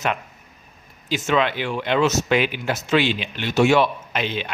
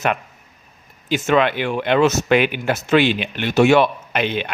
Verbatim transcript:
บริษัท Israel Aerospace Industry เนี่ยหรือตัวย่อ ไอ